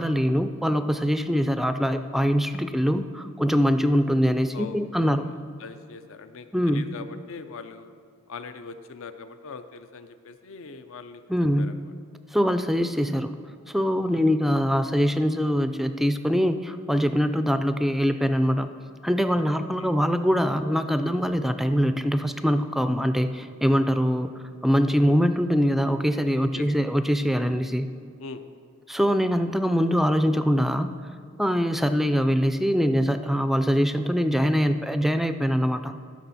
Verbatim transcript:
లేను. వాళ్ళొక సజెషన్ చేశారు. అట్లా ఆ ఇన్‌స్టిట్యూట్‌కెళ్ళు కొంచెం మంచిగుంటుంది అనేసి ఓకే. అన్నారు. సజెస్ట్ చేశారు. అంటే నీకు హ్మ్. తెలీదు కాబట్టి వాళ్ళు ఆల్రెడీ వచ్చున్నారు కాబట్టి వాళ్ళకి తెలుసని చెప్పేసి వాళ్ళు నీకు హ్మ్. చెప్పారన్నమాట. సో, వాళ్ళు సజెస్ట్ చేశారు. సో, నేనిక ఆ సజెషన్స్ చ తీసుకొని వాళ్ళు చెప్పినట్టు దాంట్లోకి ఎళ్ళిపోయాననమాట. అంటే వాళ్ళు నార్మల్‌గా వాళ్ళకి గూడా నాకర్థం కాలేదు ఆ టైంలో ఎట్లంటే ఫస్ట్ మనకొక అంటే ఏమంటారు మంచి మూవ్‌మెంట్ ఉంటుంది గదా! ఒకేసారి యెస్. వచ్చేసే వచ్చేసేయాలనేసి. హ్మ్. సో, నేనంతగా ముందు ఆలోచించకుండా ఆహ్, సర్లే ఇగ వెళ్ళేసి నేను స ఆహ్, వాళ్ళ సజెషన్‌తో నేను జాయిన్ అయ్యాను. జాయిన్ అయిపోయానన్నమాట.